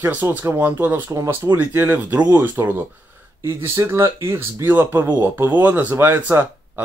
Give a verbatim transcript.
Херсонскому Антоновскому мосту летели в другую сторону. И действительно их сбило ПВО. ПВО называется